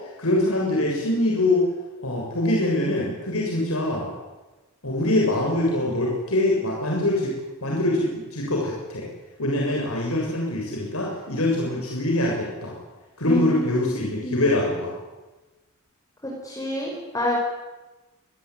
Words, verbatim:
그런 사람들의 심리도 어, 보게 되면 그게 진짜 어, 우리의 마음을 더 넓게 만들어질, 만들어질 것 같아. 왜냐면 아 이런 사람도 있으니까 이런 점을 주의해야겠다. 그런 음. 거를 배울 수 있는 기회라고 봐. 그치. 아